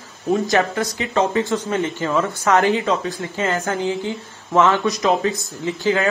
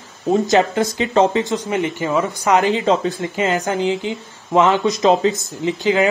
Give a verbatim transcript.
उन चैप्टर्स के टॉपिक्स उसमें लिखे हैं और सारे ही टॉपिक्स लिखे हैं। ऐसा नहीं है कि वहां कुछ टॉपिक्स लिखे गए